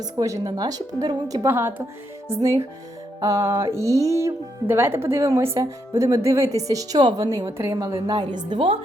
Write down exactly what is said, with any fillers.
Схожі на наші подарунки, багато з них. А, і давайте подивимося, будемо дивитися, що вони отримали на Різдво.